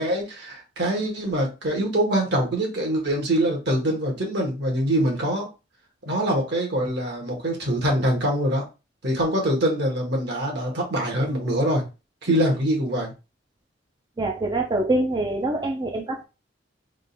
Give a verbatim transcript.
cái cái mà cái yếu tố quan trọng nhất cái người em xê là tự tin vào chính mình và những gì mình có. Đó là một cái gọi là một cái sự thành thành công rồi đó. Thì không có tự tin thì là mình đã đã thất bại hết một nửa rồi. Khi làm cái gì cũng vậy. Dạ, thì ra tự tin thì đối với em thì em có